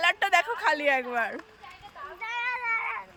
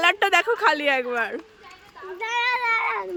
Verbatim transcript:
কালারটা দেখো খালি একবার।